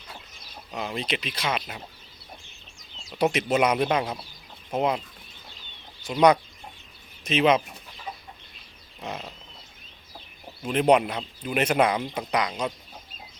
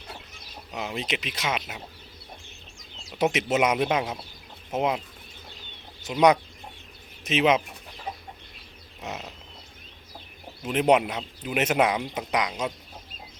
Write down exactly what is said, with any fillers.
อ่ามีเกล็ดพิฆาตนะครับต้องติดโบราณด้วยบ้างครับเพราะว่าส่วนมากที่ว่าอ่าอยู่ในบ่อนนะครับอยู่ในสนามต่างๆก็